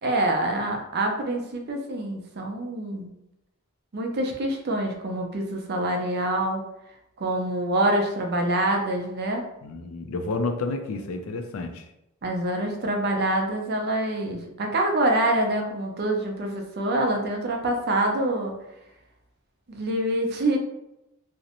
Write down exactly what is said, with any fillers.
É, a, a princípio, assim, são muitas questões, como piso salarial, como horas trabalhadas, né? Hum, eu vou anotando aqui, isso é interessante. As horas trabalhadas, elas. A carga horária, né, como um todo de um professor, ela tem ultrapassado limite.